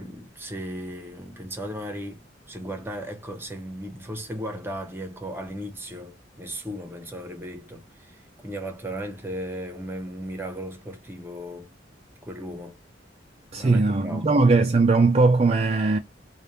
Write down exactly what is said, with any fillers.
Se pensate magari, se guarda, ecco, se vi foste guardati, ecco, all'inizio, nessuno penso l'avrebbe detto. Quindi ha fatto veramente un, un miracolo sportivo quell'uomo, Sì, veramente no, bravo. diciamo che sembra un po' come